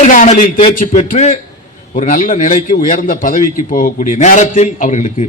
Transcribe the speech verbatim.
நேர்காணலில் தேர்ச்சி பெற்று ஒரு நல்ல நிலைக்கு உயர்ந்த பதவிக்கு போகக்கூடிய நேரத்தில் அவர்களுக்கு